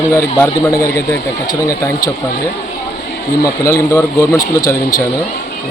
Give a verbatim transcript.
గారికి భారతి మేడం గారికి అయితే ఖచ్చితంగా థ్యాంక్స్ చెప్పాలి. నేను మా పిల్లలకి ఇంతవరకు గవర్నమెంట్ స్కూల్లో చదివించాను.